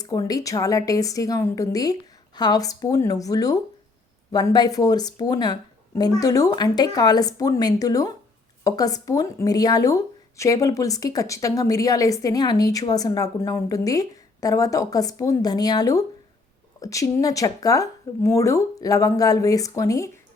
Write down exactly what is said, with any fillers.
వేసుకోండి, చాలా టేస్టీగా ఉంటుంది. హాఫ్ స్పూన్ నువ్వులు, వన్ బై ఫోర్ స్పూన్ మెంతులు అంటే కాల స్పూన్ మెంతులు, ఒక స్పూన్ మిరియాలు. చేపల పులుసుకి ఖచ్చితంగా మిరియాలు వేస్తేనే ఆ నీచు వాసన రాకుండా ఉంటుంది. తర్వాత ఒక స్పూన్ ధనియాలు, చిన్న చెక్క, మూడు లవంగాలు వేసుకొని